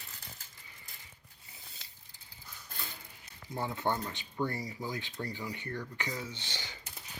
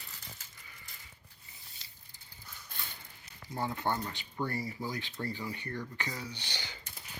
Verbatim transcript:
modify my spring, my leaf springs on here, because